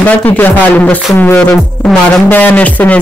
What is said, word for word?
bat videohalinde sunuyorum. Umarım beğenirsiniz.